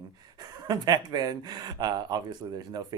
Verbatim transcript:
back then. Uh, obviously, there's no